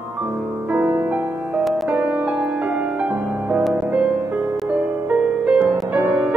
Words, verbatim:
(no speech)